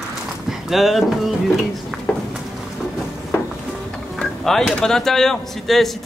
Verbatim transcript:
La bourre du risque. Aïe, y'a pas d'intérieur. Si t'es si